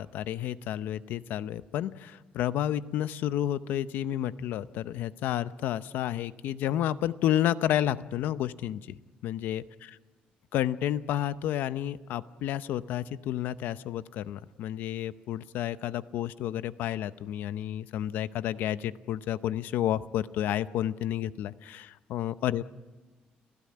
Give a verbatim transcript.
अरे हे चालू आहे, ते चालू आहे. पण प्रभाव इथनं सुरू होतोय जे मी म्हटलं, तर ह्याचा अर्थ असा आहे, की जेव्हा आपण तुलना करायला लागतो ना गोष्टींची, म्हणजे कंटेंट पाहतोय आणि आपल्या स्वतःची तुलना त्यासोबत करणार. म्हणजे पुढचा एखादा पोस्ट वगैरे पाहिला तुम्ही आणि समजा एखादा गॅजेट पुढचा कोणी शो ऑफ करतोय, iPhone त्याने घेतलाय. अ, अरे